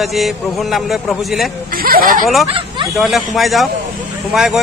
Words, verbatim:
আজি প্ৰভুৰ নাম লৈ প্ৰভু জিলে বলক ভিতৰলৈ সোমাই যাওক সোমাই গৈ